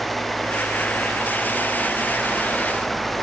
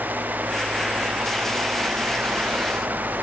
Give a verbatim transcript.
(no speech)